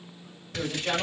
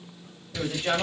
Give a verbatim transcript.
There's a general